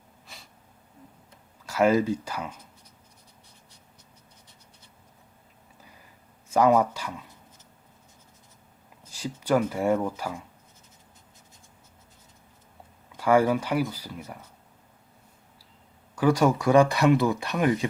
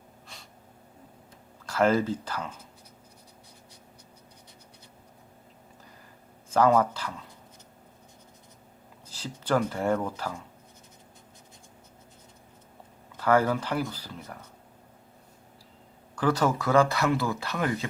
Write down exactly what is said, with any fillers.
갈비탕, 쌍화탕, 십전대보탕, 다 이런 탕이 붙습니다. 그렇다고 그라탕도 탕을 이렇게